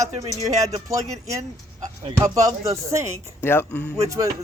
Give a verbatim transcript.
bathroom and you had to plug it in above the sink. Yep. Mm-hmm. Which was